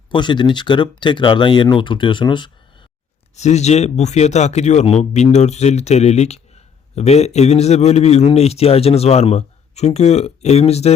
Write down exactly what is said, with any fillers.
poşetini çıkarıp tekrardan yerine oturtuyorsunuz. Sizce bu fiyatı hak ediyor mu? bin dört yüz elli T L'lik ve evinizde böyle bir ürüne ihtiyacınız var mı? Çünkü evimizde